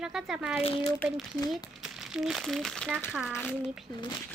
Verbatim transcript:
แล้วก็จะมารีวิวเป็นพีชมินิพีชนะคะมินิพีช